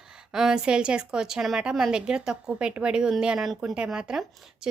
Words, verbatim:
Sale చేసుకోవచ్చు అనమాట. మన దగ్గర తక్కువ పెట్టుబడి ఉంది అని అనుకుంటే మాత్రం